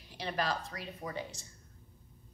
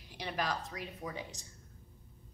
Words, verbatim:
in about three to four days.